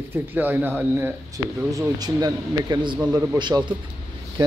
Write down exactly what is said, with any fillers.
Elektrikli ayna haline çeviriyoruz. O içinden mekanizmaları boşaltıp